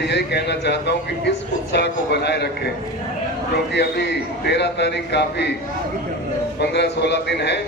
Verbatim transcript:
यही कहना चाहता हूं कि इस उत्साह को बनाए रखें, क्योंकि अभी तेरह तारीख काफी पंद्रह सोलह दिन है।